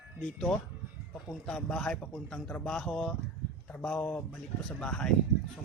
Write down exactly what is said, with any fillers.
dito, papunta bahay, papuntang trabaho, trabaho, balik po sa bahay. So